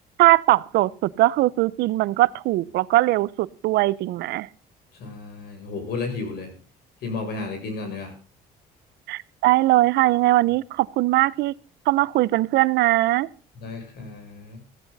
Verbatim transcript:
ถ้าตอบโจทย์สุดก็คือซื้อกินมันก็ถูกแล้วก็เร็วสุดด้วยจริงไหมใช่โหพูดแล้วหิวเลยพี่มองไปหาอะไรกินก่อนเลยอ่ะได้เลยค่ะยังไงวันนี้ขอบคุณมากที่เข้ามาคุยเป็นเพื่อนนะได้ครับ